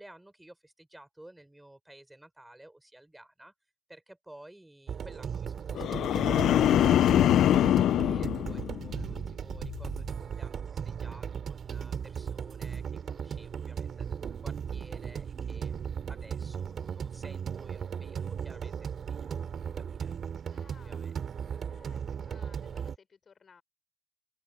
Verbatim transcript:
compleanno che io ho festeggiato nel mio paese natale, ossia il Ghana, perché poi quell'anno mi sono l'ultimo ricordo di compleanno festeggiato con persone che conoscevo ovviamente del quartiere e che adesso non sento e non vedo chiaramente tutti i giorni, capire, ovviamente. Ah, adesso sei più tornato.